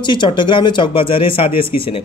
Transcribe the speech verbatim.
চট্টগ্রামে চকবাজারে সাদিয়াস কিচেনে।